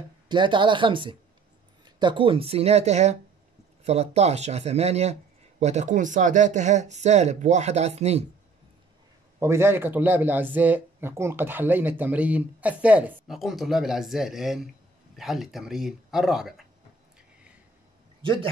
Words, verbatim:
ثلاثة على خمسة، تكون سيناتها ثلاثة عشر على ثمانية، وتكون صاداتها سالب واحد على اثنين. وبذلك طلاب الأعزاء نكون قد حلينا التمرين الثالث. نقوم طلاب الأعزاء الآن بحل التمرين الرابع. جد